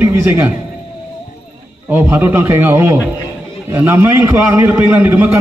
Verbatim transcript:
Bisenga. Oh, padu tangkenga oh. Namain ko ang nirpeng na nigmakan.